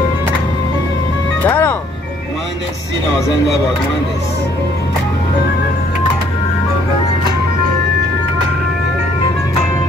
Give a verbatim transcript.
چرا؟ مهندس سینا زنده باد مهندس.